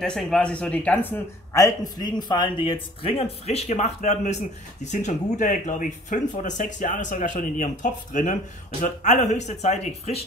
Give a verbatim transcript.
Das sind quasi so die ganzen alten Fliegenfallen, die jetzt dringend frisch gemacht werden müssen. Die sind schon gute, glaube ich, fünf oder sechs Jahre sogar schon in ihrem Topf drinnen. Es wird allerhöchste Zeit, die frisch